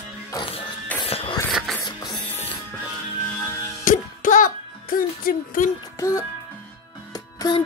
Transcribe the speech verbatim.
Pop, punch, punch, pop, punch.